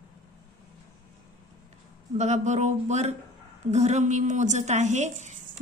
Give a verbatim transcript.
बघा बरोबर घर मी मोजत आहे.